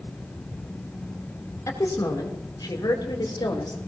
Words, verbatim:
At this moment, she heard through the stillness